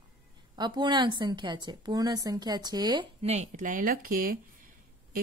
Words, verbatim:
અપૂર્ણાંક સંખ્યા છે, પૂર્ણ સંખ્યા છે નહીં, એટલે અહીં લખીએ